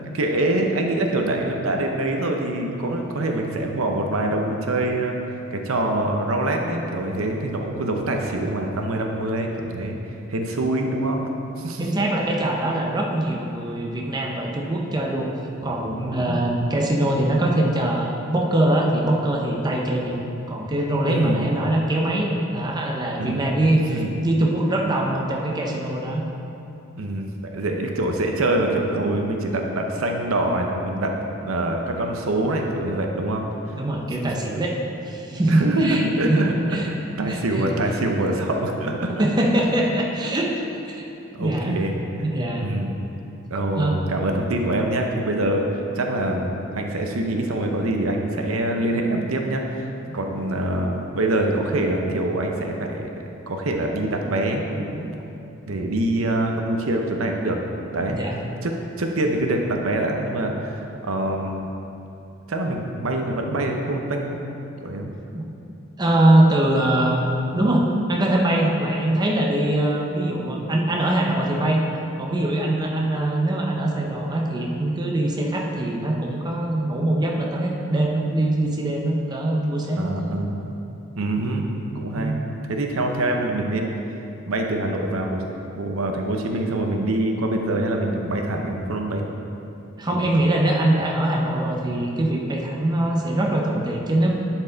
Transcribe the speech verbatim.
Kệ, anh nghĩ là kiểu đã đã đến đấy rồi thì có có thể mình sẽ bỏ một vài đồng để chơi ờ, cái trò roulette ấy, kiểu như thế thì nó cũng giống tài xỉu mà năm mươi năm mươi kiểu thế, hên xui đúng không? Chính xác là cái trò đó là rất nhiều người Việt Nam và Trung Quốc chơi luôn. Còn ờ, casino thì nó có thêm trò poker á, thì poker thì tay chơi nhiều. Còn cái roulette mà nãy em nói là kéo máy đó, là Việt Nam với với Trung Quốc rất đông trong cái casino đó. Ừ, dễ chỗ dễ chơi là kiểu rồi mình chỉ đặt đặt xanh đỏ này, mình đặt ờ, các con số này kiểu như vậy đúng không? Đúng rồi, kiểu tài xỉu đấy. Tài xỉu và tài xỉu mở rộng. Ok. Dạ, dạ. Ừ. Ờ, Rồi, cảm ơn thông tin của em nhé. Thì bây giờ chắc là anh sẽ suy nghĩ xong rồi có gì thì anh sẽ liên hệ em tiếp nhé. Còn ờ, bây giờ thì có thể là kiểu anh sẽ phải có thể là đi đặt vé để đi uh, Campuchia chỗ này cũng được. Đấy. dạ. Trước trước tiên thì cái việc đặt vé đã, nhưng mà ờ, chắc là mình bay vẫn bay được không? Bay Ờ, từ ờ, đúng rồi, anh có thể bay, hoặc là em thấy là đi ờ, ví dụ anh anh ở Hà Nội thì bay. Còn ví dụ anh anh ờ, nếu mà anh ở Sài Gòn á thì anh cứ đi xe khách thì nó cũng có ngủ một giấc là tới đêm, đi đi xe đêm nó cỡ buổi sáng. Ờ, ừ, cũng hay. Thế thì theo theo em thì mình nên bay từ Hà Nội vào vào thành phố Hồ Chí Minh xong rồi mình đi qua biên giới hay là mình bay thẳng Phnom Penh? Không, em nghĩ là nếu anh đã ở Hà Nội rồi thì cái việc bay thẳng nó sẽ rất là thuận tiện, chứ nếu